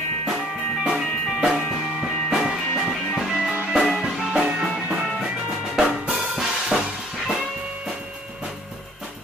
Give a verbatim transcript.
(no speech)